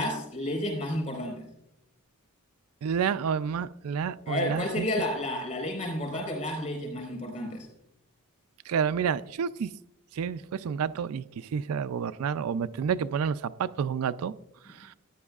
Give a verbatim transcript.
las leyes más importantes. La, o ma- la, A o ver, ¿cuál las. sería la, la, la ley más importante o las leyes más importantes? Claro, mira, yo si, si fuese un gato y quisiera gobernar, o me tendría que poner los zapatos de un gato,